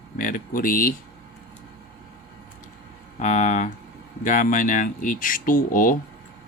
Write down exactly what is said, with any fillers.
mercury, uh, gamma ng H two O,